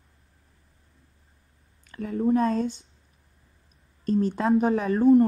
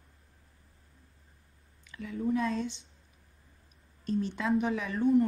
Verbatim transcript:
La luna es imitando la luna